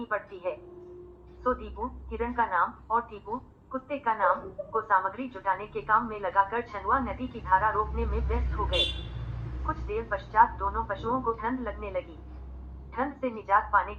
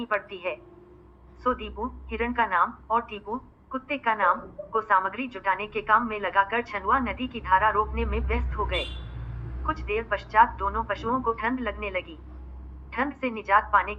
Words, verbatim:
पड़ती है। सो दीपू हिरण का नाम और टीपू कुत्ते का नाम को सामग्री जुटाने के काम में लगाकर छनुआ नदी की धारा रोकने में व्यस्त हो गए। कुछ देर पश्चात दोनों पशुओं को ठंड लगने लगी। ठंड से निजात पाने